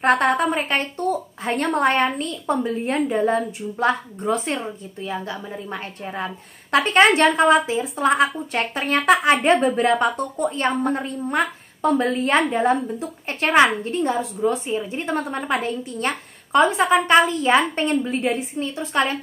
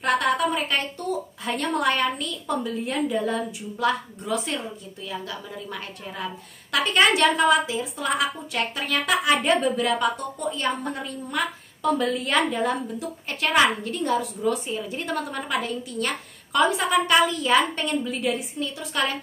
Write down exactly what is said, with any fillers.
rata-rata mereka itu hanya melayani pembelian dalam jumlah grosir gitu ya, nggak menerima eceran. Tapi kalian jangan khawatir, setelah aku cek ternyata ada beberapa toko yang menerima pembelian dalam bentuk eceran, jadi nggak harus grosir. Jadi teman-teman pada intinya, kalau misalkan kalian pengen beli dari sini terus kalian